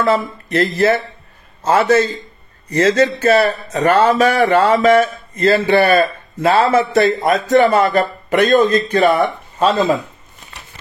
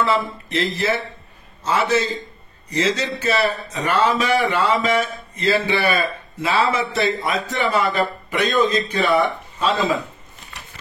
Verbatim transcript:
எய்ய அதை எதிர்க்க ராம ராம என்ற நாமத்தை அஸ்திரமாக பிரயோகிக்கிறார் ஹனுமன்.